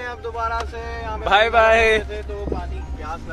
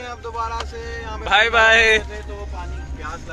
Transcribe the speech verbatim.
अब दोबारा से बाय बाय। तो पानी प्यास